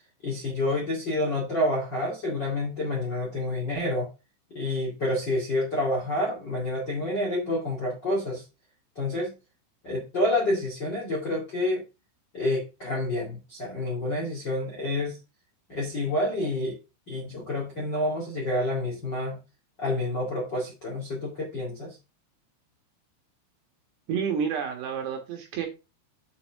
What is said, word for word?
Y si yo hoy decido no trabajar, seguramente mañana no tengo dinero. Y, pero si decido trabajar, mañana tengo dinero y puedo comprar cosas. Entonces, eh, todas las decisiones yo creo que eh, cambian. O sea, ninguna decisión es, es igual y, y yo creo que no vamos a llegar a la misma, al mismo propósito. No sé tú qué piensas. Y mira, la verdad es que